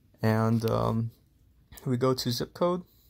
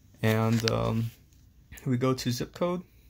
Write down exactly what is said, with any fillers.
and um, we go to zip code,